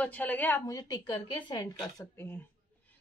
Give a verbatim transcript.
अच्छा लगे आप मुझे टिक करके सेंड कर सकते हैं।